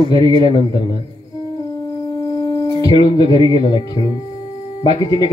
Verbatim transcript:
घरी गेल्यानंतर ना खेळून जर घरी गेलं ना खेळून बाकीचे